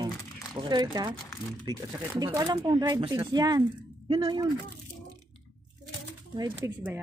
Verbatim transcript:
Sure ka? Pig. At saka ito, hindi ko alam kung dried pigs yan. Yun na yun. Dried pigs ba yan?